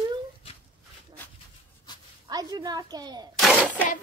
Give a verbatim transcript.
I do not get it. Seven.